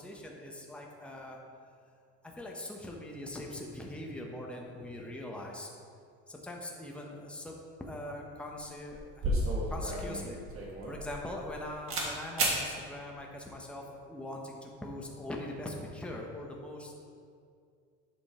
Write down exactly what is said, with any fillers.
position is like, uh, I feel like social media shapes behavior more than we realize. Sometimes even sub uh, consciously. For example, when, I, when I'm on Instagram, I catch myself wanting to post only the best picture or the most